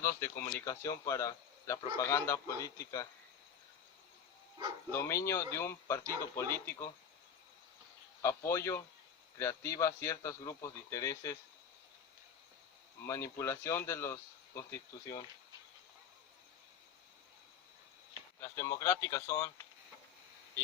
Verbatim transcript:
de comunicación para la propaganda política, dominio de un partido político, apoyo creativa a ciertos grupos de intereses, manipulación de la Constitución. Las democráticas son